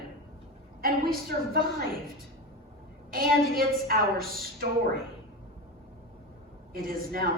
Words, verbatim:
and we survived. And it's our story. It is now